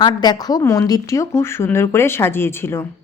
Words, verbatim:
আর দেখো মন্দিরটিও খুব সুন্দর করে সাজিয়েছিল।